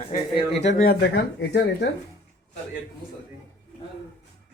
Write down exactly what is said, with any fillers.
এটার মেয়াদ দেখান, এটার এটার